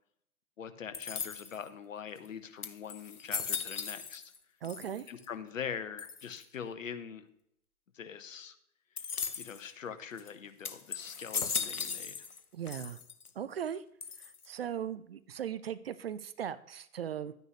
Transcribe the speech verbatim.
what that chapter is about and why it leads from one chapter to the next. Okay. And from there, just fill in this, you know, structure that you built, this skeleton that you made. Yeah. Okay. So so you take different steps to